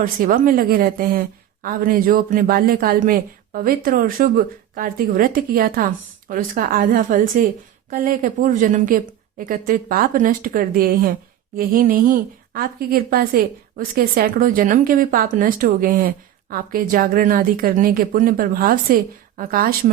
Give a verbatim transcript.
और सेवा में लगे रहते हैं। आपने जो अपने बाल्यकाल में पवित्र और शुभ कार्तिक व्रत किया था और उसका आधा फल से कलह के पूर्व जन्म के एकत्रित पाप नष्ट कर दिए हैं। यही नहीं, आपकी कृपा से उसके सैकड़ों जन्म के भी पाप नष्ट हो गए हैं। आपके जागरण आदि करने के पुण्य प्रभाव से आकाश